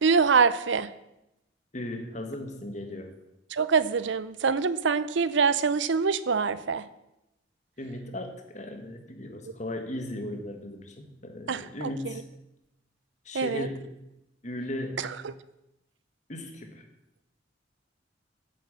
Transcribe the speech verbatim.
Ü harfi. Ü. Hazır mısın? Geliyor. Çok hazırım. Sanırım sanki biraz çalışılmış bu harfe. Ümit artık eee, biliyoruz. Kolay, easy oyunlar bizim için. Eee, Ümit. Okay. Evet. Şehir. Ürle. Üsküp.